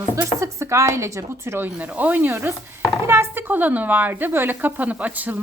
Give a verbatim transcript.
Sık sık ailece bu tür oyunları oynuyoruz. Plastik olanı vardı. Böyle kapanıp açılmış.